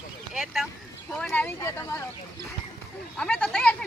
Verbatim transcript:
એ તો ફોન આવી ગયો તમારો. અમે તો તૈયાર